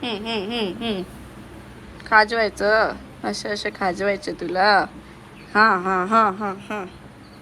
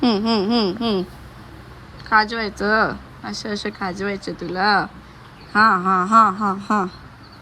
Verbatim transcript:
हम्म हम्म हम्म हम्म खाजवायचं, असं असं खाजवायचं तुला. हां हां हां हां हां